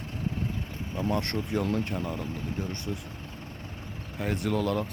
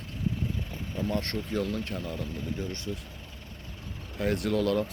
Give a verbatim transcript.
Və marşrut yolunun kənarındadır, görürsünüz. Təcil olaraq